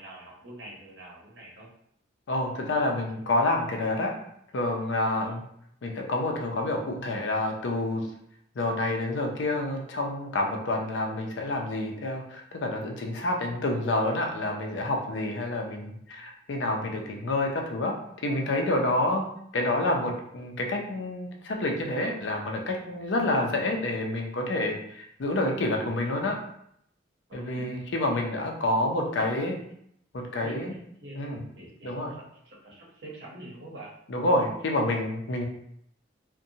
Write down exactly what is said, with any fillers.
nào học môn này, giờ nào học môn này không? Ồ, thực ra là mình có làm cái đó đấy. Thường là mình sẽ có một thời khóa biểu cụ thể là từ giờ này đến giờ kia trong cả một tuần là mình sẽ làm gì theo tức là nó sẽ chính xác đến từng giờ luôn ạ, là mình sẽ học gì hay là mình khi nào mình được nghỉ ngơi các thứ á. Thì mình thấy điều đó cái đó là một, cái cách xét lịch như thế là một cái cách rất là dễ để mình có thể giữ được cái kỷ luật của mình luôn á. Bởi vì khi mà mình đã có một cái một cái Lịch ấy, chia ừm, sẵn để để đúng rồi. sắp sắp sắp xếp sẵn thì, đúng không bạn? Đúng rồi, khi mà mình mình